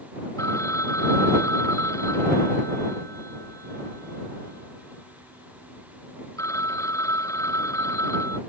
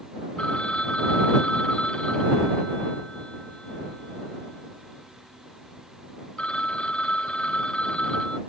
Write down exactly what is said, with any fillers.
(no speech)